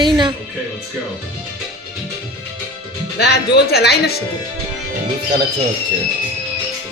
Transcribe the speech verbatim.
এই না okay let's go না জলছে লাইন আসছে লুজ কানেকশন হচ্ছে